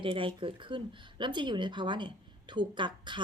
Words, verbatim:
ใดๆเกิดขึ้นแล้วจะอยู่ในภาวะเนี่ยถูกกักขัง